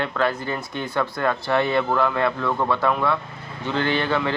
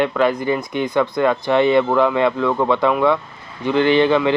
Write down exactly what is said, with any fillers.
Price range के हिसाब से अच्छा है या बुरा मैं आप लोगों को बताऊंगा। जुड़े रहिएगा मेरे